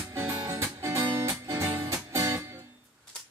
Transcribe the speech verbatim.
(no speech)